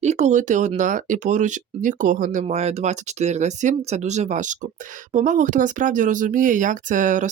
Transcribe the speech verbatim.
І коли ти одна і поруч нікого немає двадцять чотири на сім, це дуже важко. Бо мало хто насправді розуміє, як це